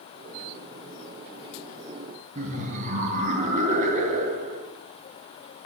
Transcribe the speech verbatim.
(no speech)